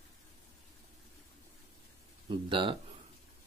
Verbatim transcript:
the